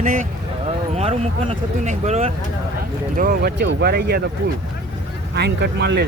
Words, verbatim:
ને મારું મૂકવાનું થતું નહીં બરોબર. જો વચ્ચે ઊભા રહી ગયા તો ફૂલ આઈન કટ માર લે.